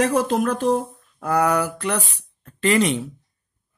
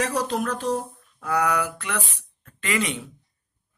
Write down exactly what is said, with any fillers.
দেখো তোমরা তো ক্লাস টেনে